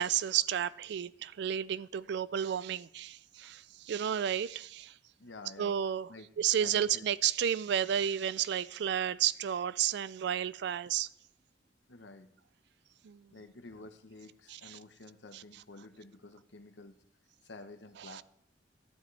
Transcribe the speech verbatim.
gases trap heat, leading to global warming. You know, right? Yeah, yeah. So I this I results in agree. extreme weather events like floods, droughts, and wildfires. Right. Like rivers, lakes, and oceans are being polluted because of chemicals, sewage, and plastic.